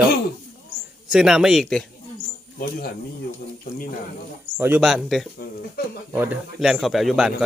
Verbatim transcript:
ซื้อน้ำมาอีกติบ่อยู่หันมีอยู่คนมีน้ำบ่อยู่บ้านติโอ้แล่นเข้าไปอยู่บ้าน